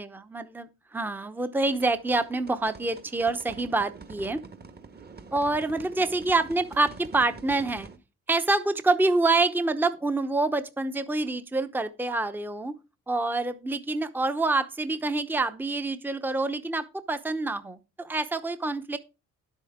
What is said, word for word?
अरे वाह! मतलब हाँ, वो तो एग्ज़ैक्टली आपने बहुत ही अच्छी और सही बात की है। और मतलब जैसे कि आपने आपके पार्टनर हैं, ऐसा कुछ कभी हुआ है कि मतलब उन वो बचपन से कोई रिचुअल करते आ रहे हों और लेकिन और वो आपसे भी कहें कि आप भी ये रिचुअल करो लेकिन आपको पसंद ना हो, तो ऐसा कोई कॉन्फ्लिक्ट?